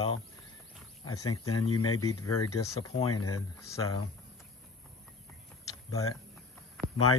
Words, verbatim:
well, I think then you may be very disappointed. So, but my